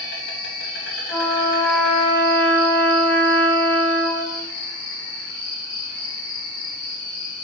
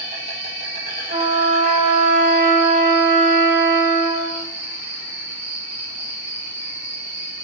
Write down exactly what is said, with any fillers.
(no speech)